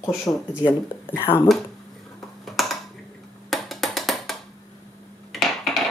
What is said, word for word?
قشور ديال الحامض،